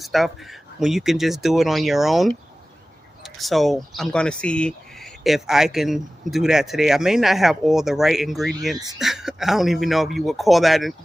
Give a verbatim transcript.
stuff when you can just do it on your own. So I'm going to see if I can do that today. I may not have all the right ingredients. I don't even know if you would call that